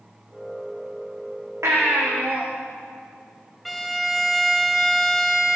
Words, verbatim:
(no speech)